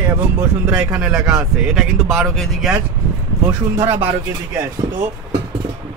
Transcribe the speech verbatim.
এবং বসুন্ধরা এখানে লেখা আছে। এটা কিন্তু বারো কেজি গ্যাস, বসুন্ধরা বারো কেজি গ্যাস। তো